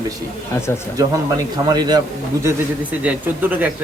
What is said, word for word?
বেশি। আচ্ছা আচ্ছা, যখন মানে খামারিরা বুঝাতে যেতেছে যে চোদ্দ টাকা একটা